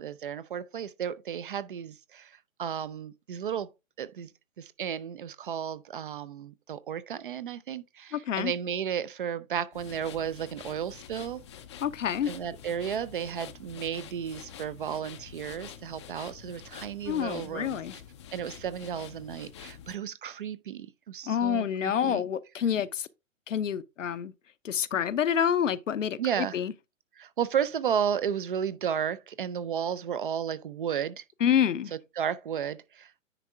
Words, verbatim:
Is there an affordable place? They they had these um these little uh, these this inn. It was called um the Orca Inn, I think, and Okay. they made it for back when there was like an oil spill Okay. in that area. They had made these for volunteers to help out. So there were tiny Oh, little rooms, really? and it was seventy dollars a night, but it was creepy. It was so Oh, creepy. no. Wh Can you ex can you, um, describe it at all? Like, what made it Yeah. creepy? Well, first of all, it was really dark and the walls were all like wood, Mm. so dark wood.